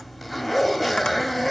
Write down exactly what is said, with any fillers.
(no speech)